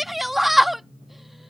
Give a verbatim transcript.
me alone!